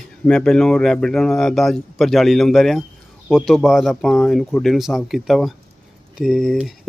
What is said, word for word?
मैं पहलों रैबिटां दा पर जाली लाउंदा रहा, उस तो बाद आपां इहनूं खुडे नूं साफ कीता वा ते